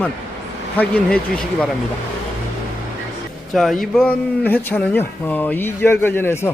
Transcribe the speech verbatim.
확인해 주시기 바랍니다. 자, 이번 회차는요 어, 이 기활 관련해서